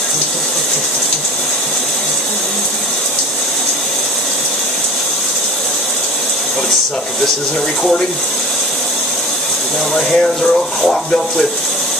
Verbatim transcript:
That would suck if this isn't recording. Now my hands are all clogged up with